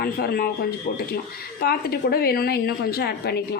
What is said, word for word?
Cornflour மாவு கொஞ்சம் போட்டுக்கலாம். பார்த்துட்டு கூட வேணும்னா இன்னும் கொஞ்சம் ஆட் பண்ணிக்கலாம்.